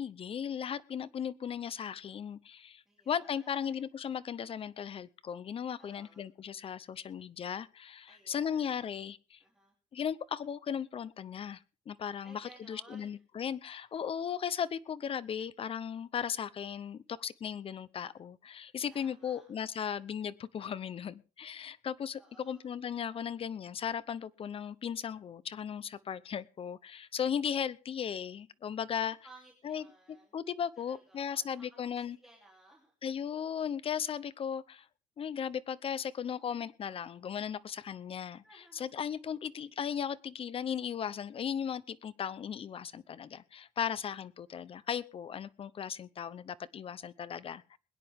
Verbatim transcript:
Tigil, lahat pina pinupuna niya sa'kin. One time parang hindi na po siya maganda sa mental health ko, ang ginawa ko Uh-huh. in-unfriend ko siya sa social media. Sa Ayun. nangyari, ginon ako po kinompronta niya, na parang Ay bakit ko daw siya gano'n. in-unfriend. Oo, kaya sabi ko, "Grabe, parang para sa'kin toxic na yung gano'ng tao." Isipin niyo po Tama. nasa binyag pa po kami nun, tapos Oo. ikokompronta niya ako ng ganyan sa harapan pa po ng pinsan ko tsaka nung sa partner ko. So, hindi healthy, eh. Kumbaga Ang pangit kahit naman, oh, 'di ba po? talaga. Kaya sabi ko nun Nakaka-toxic 'yan, ah. ayun, kaya sabi ko, "Ay grabe," pagka sa ko no comment na lang, gumanon ako sa kanya. Sa't ayaw niya pong iti ayaw niya ako tigilan, iniiwasan ayun yung mga tipong taong iniiwasan talaga, para sa'kin po talaga. Kayo po, ano pong klaseng tao na dapat iwasan talaga?